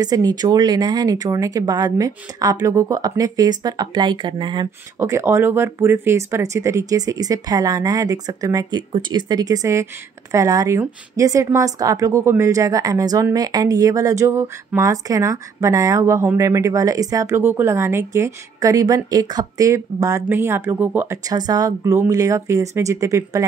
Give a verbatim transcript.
से निचोड़ लेना है। निचोड़ने के बाद में आप लोगों को अपने फेस पर अप्लाई करना है। ओके, ऑल ओवर पूरे फेस पर अच्छी तरीके से इसे फैलाना है। देख सकते हो मैं कि कुछ इस तरीके से फैला रही हूँ। ये सेट मास्क आप लोगों को मिल जाएगा अमेज़ॉन में। एंड ये वाला जो मास्क है ना बनाया हुआ होम रेमेडी वाला, इसे आप लोगों को लगाने के करीबन एक हफ्ते बाद में ही आप लोगों को अच्छा सा ग्लो मिलेगा फेस में। जितने पिंपल